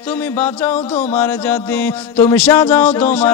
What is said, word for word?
তুমি বাঁচাও তোমার জাতি, তুমি সাজাও তোমার